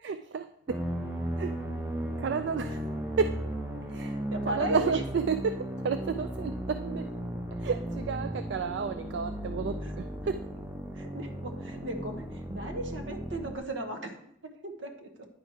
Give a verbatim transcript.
体のやっぱ体の体の先端で血が赤から青に変わって戻ってくるでもね、ごめん、何喋ってんのかすら分かんないんだけど